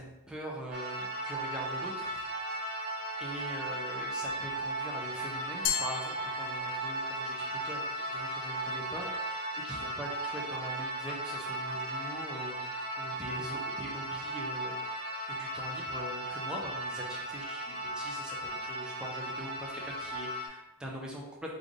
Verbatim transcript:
cette peur euh, du regard de l'autre. Et euh, ça peut conduire à des phénomènes, par exemple quand je montre, comme j'ai dit plus tôt, des gens que je ne connais pas, et qui ne vont pas du tout être dans la même veine, que ce soit au niveau de l'humour ou, ou des, des hobbies euh, ou du temps libre euh, que moi, dans mes activités, je suis bêtise, ça peut être, je parle en jeu vidéo, bref, quelqu'un qui est d'un horizon complètement